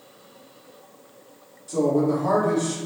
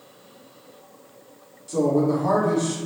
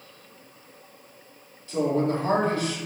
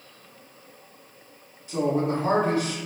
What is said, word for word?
So when the heart is